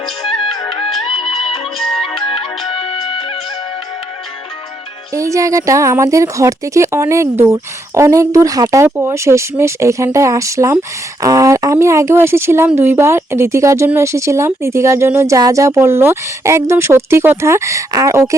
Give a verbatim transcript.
এই জায়গাটা আমাদের ঘর থেকে অনেক দূর অনেক দূর হাঁটার পর শেষমেশ এখানটায় আসলাম। আর আমি আগেও এসেছিলাম দুইবার, ঋতিকার জন্য এসেছিলাম। ঋতিকার জন্য যা যা বললো একদম সত্যি কথা। আর ওকে